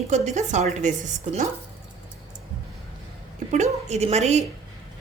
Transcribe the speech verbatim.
కొద్దిగా సాల్ట్ వేసేసుకుందాం. ఇప్పుడు ఇది మరి